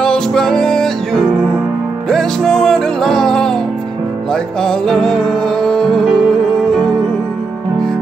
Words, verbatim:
else but you. There's no other love like our love.